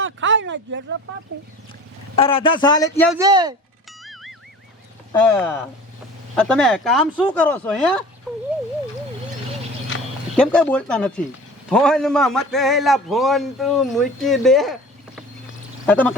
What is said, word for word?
ખાઈ નાખી એટલે પાકું. રાધા સા લેતી આવજે. તમે કામ શું કરો છો હે? કેમ કઈ બોલતા નથી? ફોન માં મત એલા ફોન તું મૂકી દે. તમે